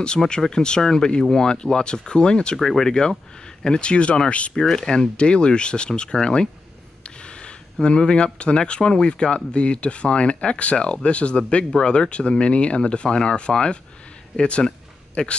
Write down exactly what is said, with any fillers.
so much of a concern, but you want lots of cooling, it's a great way to go. And it's used on our Spirit and Deluge systems currently. And then moving up to the next one, we've got the Define X L. This is the big brother to the Mini and the Define R five. It's an